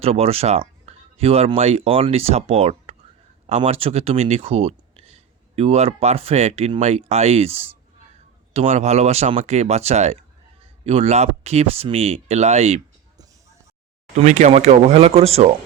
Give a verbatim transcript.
একমাত্র ভরসা। You R my only support. আমার চোখে তুমি নিখুঁত। You R perfect in my আইজ। তোমার ভালোবাসা আমাকে বাঁচায়। Your love keeps me alive. তুমি কি আমাকে অবহেলা করেছো?